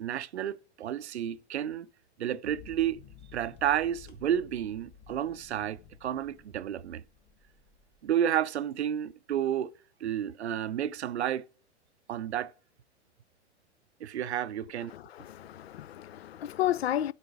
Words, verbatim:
National policy can deliberately prioritize well being alongside economic development. Do you have something to l- uh, make some light on that? If you have, you can. Of course, I